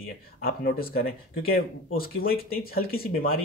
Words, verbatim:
आप नोटिस करें, क्योंकि उसकी वो एक हल्की सी बीमारी